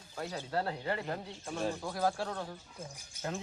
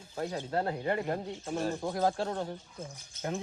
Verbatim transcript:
પૈસા દીધા નહીં રેડી ભેમજી તમને ચોખી વાત કરું છું